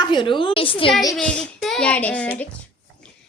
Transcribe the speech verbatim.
yapıyoruz? Sizlerle birlikte yer değiştirdik. E,